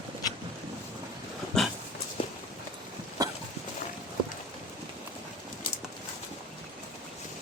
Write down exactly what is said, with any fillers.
(no speech)